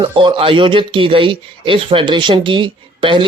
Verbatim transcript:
और आयोजित की गई इस फेडरेशन की पहली